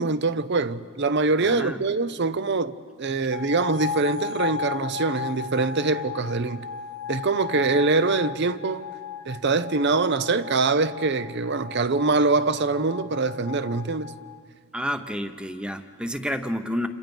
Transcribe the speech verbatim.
en todos los juegos. La mayoría de los Ah, juegos son como, eh, digamos, diferentes reencarnaciones en diferentes épocas de Link. Es como que el héroe del tiempo está destinado a nacer cada vez que, que, bueno, que algo malo va a pasar al mundo para defenderlo, ¿entiendes? ah, ok, ok, ya. Pensé que era como que una